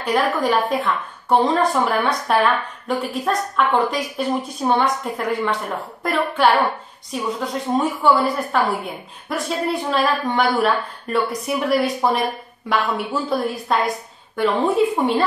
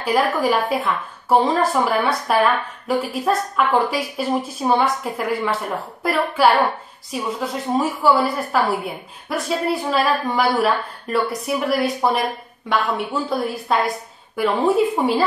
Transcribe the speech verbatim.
el arco de la ceja con una sombra más clara, lo que quizás acortéis es muchísimo más que cerréis más el ojo. Pero claro, si vosotros sois muy jóvenes está muy bien. Pero si ya tenéis una edad madura, lo que siempre debéis poner, bajo mi punto de vista, es, pero muy difuminado.